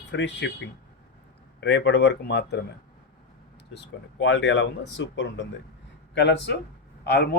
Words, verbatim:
Free shipping, రేపటి వరకు మాత్రమే. చూసుకోండి క్వాలిటీ ఎలా ఉందో, సూపర్ ఉంటుంది. Colours almost